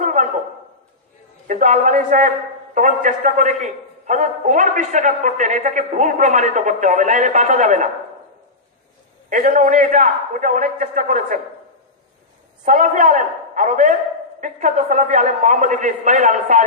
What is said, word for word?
মানব। কিন্তু আলবানী সাহেব তখন চেষ্টা করে কি হযরত উমর বিশ্বাঘাত করতেন, এটাকে ভুল প্রমাণিত করতে হবে, নাইলে বাঁচা যাবে না। এই জন্য উনি এটা ওটা অনেক চেষ্টা করেছেন। সালাফি আলেম, আরবের বিখ্যাত সালাফি আলেম মুহাম্মদ ইবনে ইসমাইল আনসারী